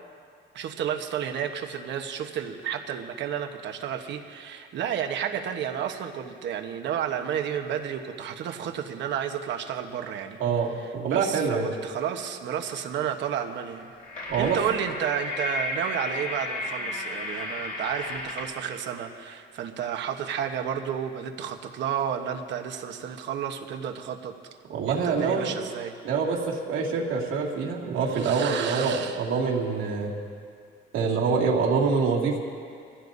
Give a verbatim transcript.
شفت اللايف ستايل هناك، شفت الناس، شفت ال... حتى المكان اللي انا كنت هشتغل فيه. لا يعني حاجه تانية. انا اصلا كنت يعني ناوي على المانيا دي من بدري، وكنت حاططها في خطتي ان انا عايز اطلع اشتغل بره يعني. اه والله بس حلو فقلت يعني. خلاص مرصص ان انا طالع المانيا. اه انت والله. قول لي، انت انت ناوي على ايه بعد ما تخلص؟ يعني انا انت عارف ان انت خلاص في اخر سنه، فانت حاطط حاجه برضو بدأت تخطط لها، ولا انت لسه مستني تخلص وتبدأ تخطط؟ والله انت انا الدنيا ماشيه ناوي ازاي؟ ناوي بس اشوف اي شركه اشتغل فيها، اللي هو في الاول اللي هو ابقى ضامن، آه، اللي هو ايه ابقى ضامن الوظيفه